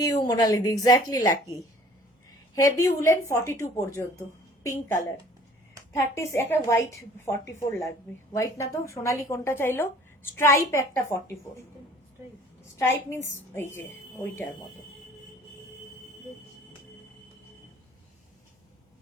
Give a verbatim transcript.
You মোনালিদি, exactly lucky. Heavy woollen forty two পর্যন্ত, pink colour. Thirty একটা white forty four লাগবে, white না তো সোনালি কোনটা চাইলো, স্ট্রাইপ একটা ফর্টি ফোর। স্ট্রাইপ মিন্স এই যে ওইটার মতো।